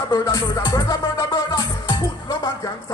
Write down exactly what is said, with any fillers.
Murder, murder, murder, murder, murder. Hoodlum and gangster.